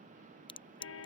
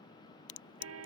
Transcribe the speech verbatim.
(no speech)